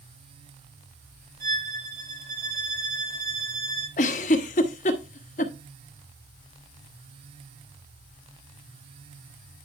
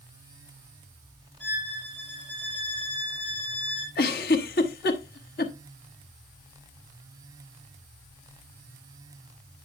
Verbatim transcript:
(no speech)